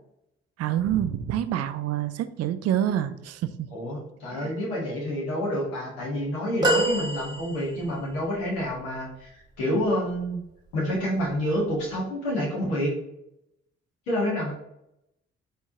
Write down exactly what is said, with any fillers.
Ừ, thấy bào ờ, sức dữ chưa? Ủa, trời ơi, nếu mà vậy thì đâu có được bà, tại vì nói gì nói chứ mình làm công việc nhưng mà mình đâu có thể nào mà kiểu um, mình phải cân bằng giữa cuộc sống với lại công việc chứ đâu thể nào mà